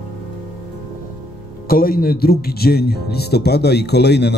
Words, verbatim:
Kolejny drugi dzień listopada i kolejne